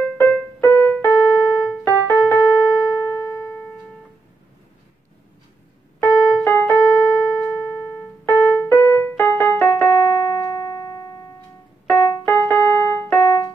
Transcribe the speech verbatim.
(no speech)